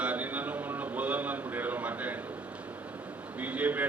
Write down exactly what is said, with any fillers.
నిన్న మొన్న బోధన అనుకుంటే మాట్లాడాడు బీజేపీ